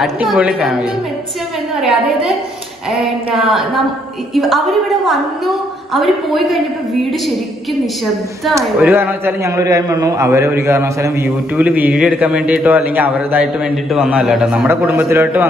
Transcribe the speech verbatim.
അടിപൊളി ഫാമിലി മെച്ചം എന്ന് പറയാം. അതായത് അവരിവിടെ വന്നു, അവര് പോയി കഴിഞ്ഞപ്പോ വീട് ശരിക്കും നിശബ്ദമായി. ഒരു കാരണവശാലും ഞങ്ങൾ ഒരു കാര്യം പറഞ്ഞു, അവരെ ഒരു കാരണവശാലും യൂട്യൂബിൽ വീഡിയോ എടുക്കാൻ വേണ്ടിയിട്ടോ അല്ലെങ്കിൽ അവരുടേതായിട്ട് വേണ്ടിയിട്ട് വന്നല്ല കേട്ടോ, നമ്മുടെ കുടുംബത്തിലോട്ട്